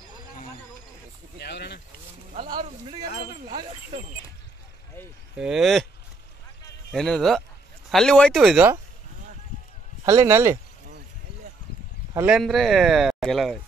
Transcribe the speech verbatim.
ಏ ಏನದು ಅಲ್ಲಿ ಹೋಯ್ತು ಇದು ಅಲ್ಲಿನ ಅಲ್ಲಿ ಅಲ್ಲೇ ಅಂದ್ರೆ